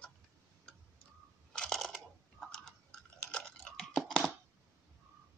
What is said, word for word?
(no speech)